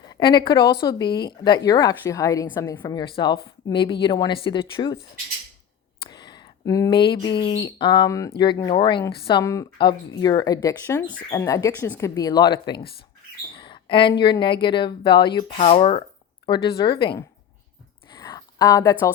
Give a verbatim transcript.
And it could also be that you're actually hiding something from yourself. Maybe you don't want to see the truth. Maybe um, you're ignoring some of your addictions, and addictions could be a lot of things. And your negative value, power, or deserving. Uh, that's also